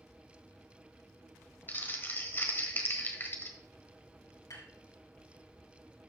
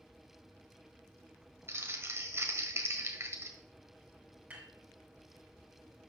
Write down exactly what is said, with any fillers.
(no speech)